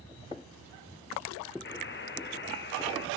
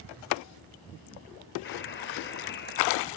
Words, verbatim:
(no speech)